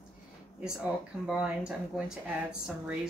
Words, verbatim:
is all combined, I'm going to add some raisins.